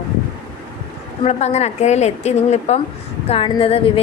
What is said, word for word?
നമ്മളിപ്പോൾ അങ്ങനെ അക്കരയിലെത്തി. നിങ്ങളിപ്പം കാണുന്നത് വിവേക്